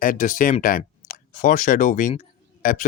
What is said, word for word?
at the same time, foreshadowing